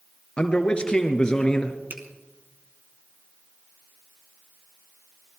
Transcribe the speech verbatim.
Under which king, Bezonian?